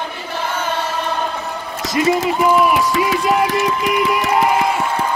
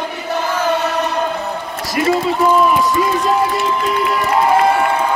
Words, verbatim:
지금부터 시작입니다.